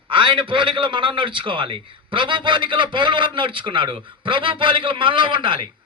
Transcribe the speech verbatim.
ఆయన పోలికలో మనం నడుచుకోవాలి. ప్రభు పోలికలో పౌలు వారు నడుచుకున్నాడు. ప్రభు పోలికలు మనలో ఉండాలి.